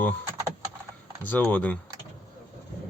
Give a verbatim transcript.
Заводимо.